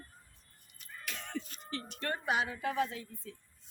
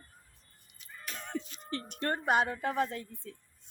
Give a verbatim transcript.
ভিডিওর বারোটা বাজাই দিছে।